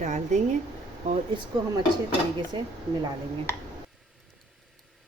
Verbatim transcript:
डाल देंगे और इसको हम अच्छे तरीके से मिला लेंगे।